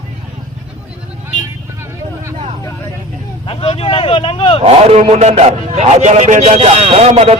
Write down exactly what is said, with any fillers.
Baru Munanda akan lebih gajah sama